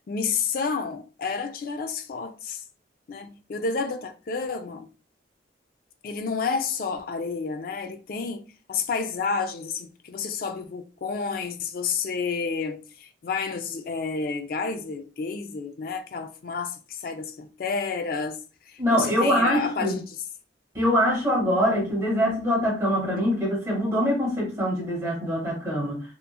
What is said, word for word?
missão era tirar as fotos, né? E o deserto do Atacama, ele não é só areia, né? Ele tem as paisagens, assim, porque você sobe vulcões, você vai nos é, geyser, geyser, né? Aquela fumaça que sai das crateras. Não, você eu tem a, a parte acho, de... eu acho agora que o deserto do Atacama para mim, porque você mudou minha concepção de deserto do Atacama.